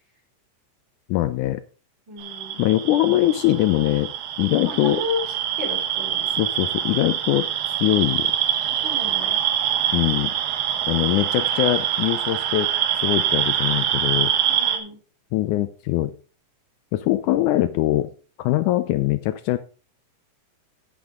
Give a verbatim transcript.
まあね。うん。まあ、横浜 エフシー でもね、意外と、横浜 エフシー っての聞くんですそうそうそう、意外と強いよ。あ、そうなんだ。うん。あの、めちゃくちゃ優勝してすごいってわけじゃないけうん。ど、全然強い。そう考えると、神奈川県めちゃくちゃ